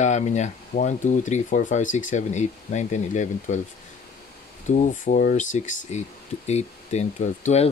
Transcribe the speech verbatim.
Dami niya. one, two, three, four, five, six, seven, eight, nine, ten, eleven, twelve. two, four, six, eight, eight, ten, twelve. twelve.